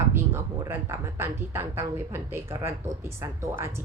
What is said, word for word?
ปิงอโหรันตามตันที่ตังตังเวพันเตกรันโตติสันโตอาจิ